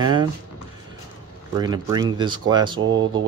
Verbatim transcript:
And we're gonna bring this glass all the way